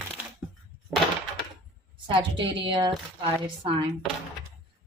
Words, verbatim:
Sagittarius, fire sign.